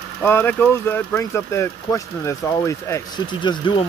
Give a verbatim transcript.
Uh, that goes, that brings up that question that's always asked. Should you just do them